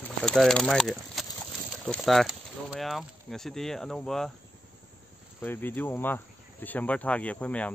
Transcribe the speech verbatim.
ꯍꯥꯏꯇꯥꯔꯦ ꯃꯃꯥꯏꯁꯦ ꯇꯣꯞ ꯇꯥꯔꯦ. ꯍꯜꯂꯣ ꯃꯌꯥꯝ, ꯉꯁꯤꯗꯤ ꯑꯅꯧꯕ ꯑꯩꯈꯣꯏ ꯚꯤꯗꯤꯑꯣ ꯑꯃ ꯗꯤꯁꯦꯝꯕꯔ ꯊꯥꯒꯤ ꯑꯩꯈꯣꯏ ꯃꯌꯥꯝ